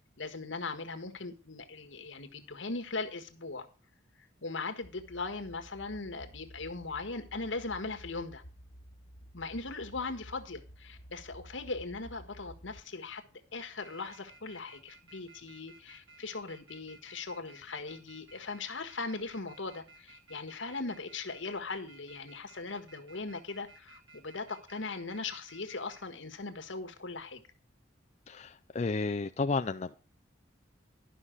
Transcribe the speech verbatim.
لازم إن أنا أعملها ممكن م يعني بيدّوهاني خلال أسبوع، وميعاد الdeadline مثلًا بيبقى يوم معيّن، أنا لازم أعملها في اليوم ده، مع إن طول الأسبوع عندي فاضية، بس أُفاجأ إن أنا بقى باضغط نفسي لحد آخر لحظة في كل حاجة، في بيتي، في شغل البيت، في الشغل الخارجي، فمش عارفة أعمل إيه في الموضوع ده، يعني فعلًا ما بقيتش لاقية له حل، يعني حاسة إن أنا في دوّامة كده، وبدأت أقتنع إن أنا شخصيتي أصلًا إنسانة باسوّي في كل حاجة. آآ طبعًا أنا